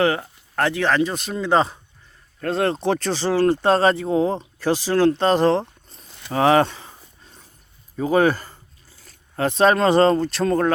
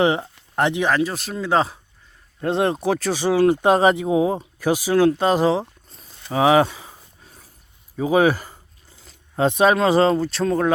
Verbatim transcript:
아직 안 좋습니다. 그래서 고추순을 따가지고 벼순은 따서 아 요걸 삶아서 무쳐 먹으려고